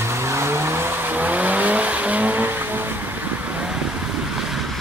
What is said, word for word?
(no speech)